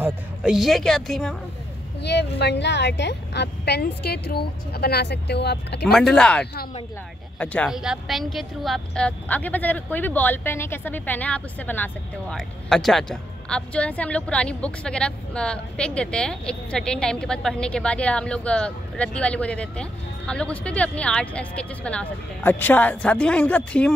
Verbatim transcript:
ये क्या थी मैम? ये मंडला आर्ट है, आप पेन्स के थ्रू बना सकते हो। आप मंडला आर्ट? हाँ मंडला आर्ट है। अच्छा, आप पेन के थ्रू आप आपके पास अगर कोई भी बॉल पेन है, कैसा भी पेन है, आप उससे बना सकते हो आर्ट। अच्छा अच्छा। आप जो जैसे हम लोग पुरानी बुक्स वगैरह फेंक देते हैं एक सर्टेन टाइम के बाद पढ़ने के बाद, या हम लोग रद्दी वाले को दे देते हैं, हम लोग उस पर भी अपनी आर्ट स्केचेस बना सकते हैं। अच्छा साथियों, इनका थीम